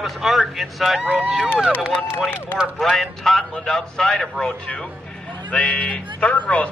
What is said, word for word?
Art inside row two, and then the one twenty-four Brian Totland outside of row two. The third row